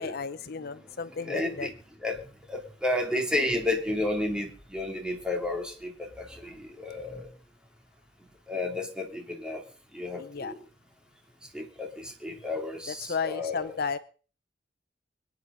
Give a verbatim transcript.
my eyes, you know, something like that. I at, at, uh, they say that you only need you only need five hours sleep, but actually, uh, uh, that's not even enough. You have Yeah. to sleep at least eight That's hours. why Uh, sometimes